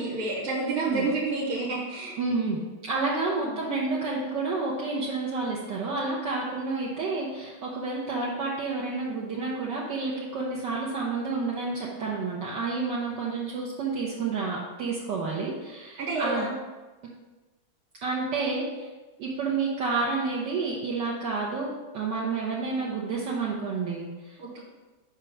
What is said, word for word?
వే జగదిన జగతి నీకే. హ్మ్. అలాగా మొత్తం రెండు కలిపి కూడా ఒకే ఇన్స్యూరెన్స్ వాళ్ళిస్తారు. అలా కాకుండా అయితే ఒకవేళ థర్డ్ పార్టీ ఎవరైనా గుద్దినా కూడా వీళ్ళకి కొన్ని సార్లు సంబంధం ఉండదని చెప్తారనమాట. అయి మనం కొంచెం చూసుకొని తీసుకొని రా తీసుకోవాలి. అంటే ఎలా? అలా అంటే ఇప్పుడు మీ కారనేది ఇలా కాదు, ఆహ్, మనం ఎవరినైనా గుద్దేసామనుకోండి, ఓకే.